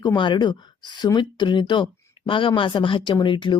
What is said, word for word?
కుమారుడు సుమిత్రునితో మాఘమాస మహత్యమును ఇట్లు